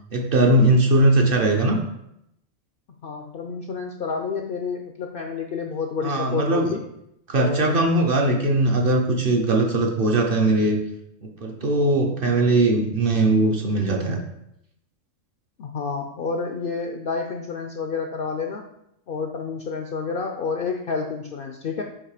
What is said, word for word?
एक term insurance अच्छा रहेगा ना। हाँ, टर्म इंश्योरेंस करा लो, ये तेरे मतलब फैमिली के लिए बहुत बड़ी हाँ सपोर्ट मतलब होगी। खर्चा और कम होगा, लेकिन अगर कुछ गलत सलत हो जाता है मेरे ऊपर तो फैमिली में वो सब मिल जाता है। हाँ, और ये लाइफ इंश्योरेंस वगैरह करा लेना, और टर्म इंश्योरेंस वगैरह, और एक हेल्थ इंश्योरेंस, ठीक है।